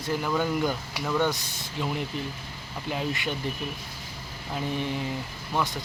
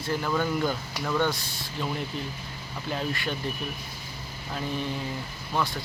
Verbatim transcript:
जे नवरंग नवरस घेऊन येतील आपल्या आयुष्यात देखील आणि मस्त